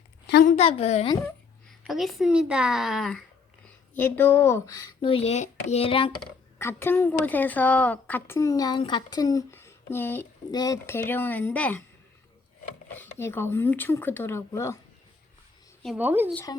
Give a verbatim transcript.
정답은 여기 있습니다. 얘도 얘, 얘랑 같은 곳에서 같은 년 같은 얘를 데려오는데 얘가 엄청 크더라고요. 얘 먹이도 잘